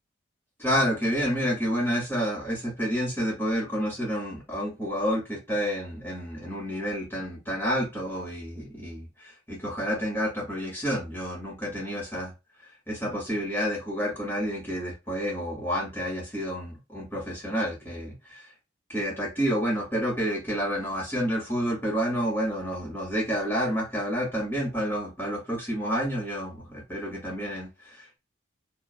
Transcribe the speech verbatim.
Claro, qué bien, mira qué buena esa, esa experiencia de poder conocer a un, a un jugador que está en, en- en un nivel tan, tan alto y, y- y que ojalá tenga alta proyección. Yo nunca he tenido esa, esa posibilidad de jugar con alguien que después o, o antes haya sido un, un profesional. Qué, qué atractivo. Bueno, espero que, que la renovación del fútbol peruano, bueno, nos, nos dé que hablar, más que hablar también para los, para los próximos años. Yo espero que también